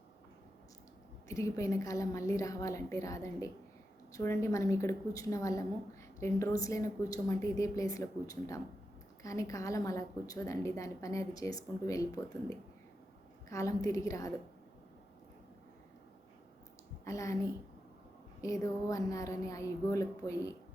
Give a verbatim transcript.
తిరిగిపోయిన కాలం మళ్ళీ రావాలంటే రాదండి. చూడండి, మనం ఇక్కడ కూర్చున్న వాళ్ళము రెండు రోజులైనా కూర్చోమంటే ఇదే ప్లేస్లో కూర్చుంటాము. కానీ కాలం అలా కూర్చోదండి, దాని పని అది చేసుకుంటూ వెళ్ళిపోతుంది. కాలం తిరిగి రాదు. అలా అని ఏదో అన్నారని ఆ ఈగోలకు పోయి